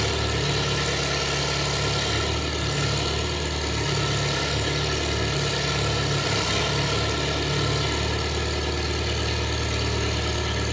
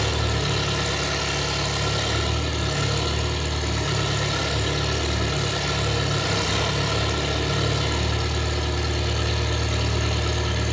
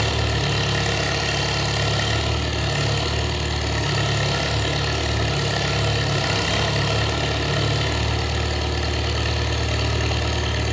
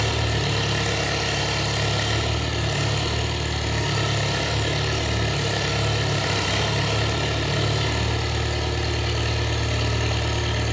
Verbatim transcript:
(no speech)